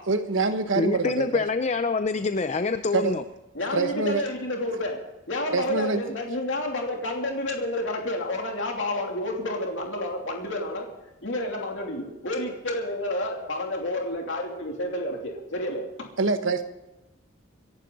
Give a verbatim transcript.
ഞാനൊരു കാര്യം പിണങ്ങിയാണ് വന്നിരിക്കുന്നത്, അങ്ങനെ തോന്നുന്നു. ഞാൻ പറഞ്ഞ കണ്ടന്റിലേക്ക് നിങ്ങൾ കണക്ട് ചെയ്യണം. ഉടനെ ഞാൻ പാവാണ്, യോജിക്കുന്നത് നല്ലതാണ്, പണ്ഡിതനാണ്, ഇങ്ങനെയെല്ലാം പറഞ്ഞോണ്ടിരിക്കും. ഒരിക്കലും നിങ്ങൾ പറഞ്ഞ പോലെ കാര്യത്തിൽ വിഷയത്തിൽ കിടക്കുക ശരിയല്ലേ? അല്ലേ?